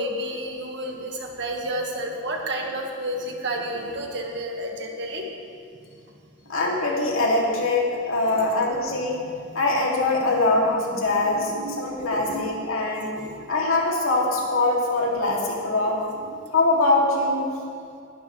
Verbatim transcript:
Maybe you will be surprise yourself. What kind of music are you into gener- generally? I'm pretty electric, uh, I would say. I enjoy a lot of jazz, some classic, and I have a soft spot for classic rock. How about you?